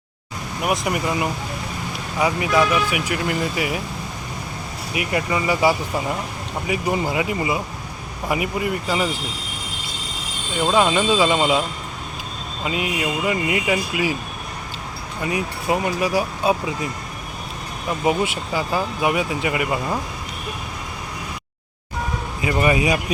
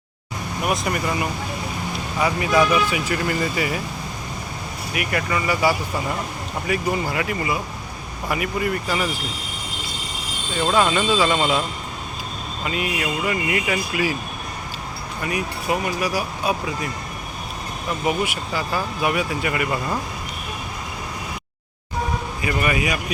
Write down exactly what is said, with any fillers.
नमस्कार मित्रांनो, आज मी दादर सेंचुरी मिल येथे डीकॅथलॉनला जात असताना आपले एक दोन मराठी मुलं पाणीपुरी विकताना दिसले. तर एवढा आनंद झाला मला, आणि एवढं नीट अँड क्लीन आणि तो म्हटलं तर अप्रतिम. तर बघू शकता, आता जाऊया त्यांच्याकडे. बघा, हे बघा, हे आपली